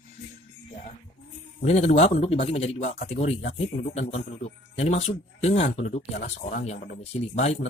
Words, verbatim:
Ya. Kemudian yang kedua, penduduk dibagi menjadi dua kategori, yakni penduduk dan bukan penduduk. Yang dimaksud dengan penduduk ialah seorang yang berdomisili baik menetap